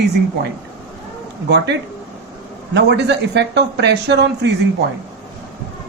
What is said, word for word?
freezing point. Got it? Now what is the effect of pressure on freezing point?